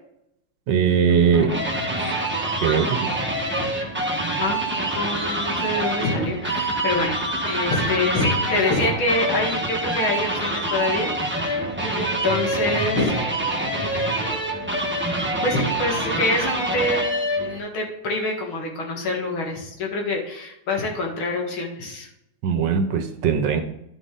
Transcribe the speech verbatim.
Eh, creo que sí. Ajá, no, no sé de dónde salió. Pero bueno, este, sí, te decía que hay, yo creo que hay opciones todavía. Entonces, pues, pues que eso no te, no te prive como de conocer lugares. Yo creo que vas a encontrar opciones. Bueno, pues tendré.